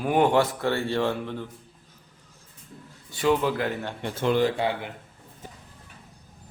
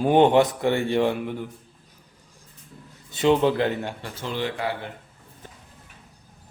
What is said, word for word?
મુવો હોશ કરી દેવાનું બધું શો બગાડી નાખો થોડું એક આગળ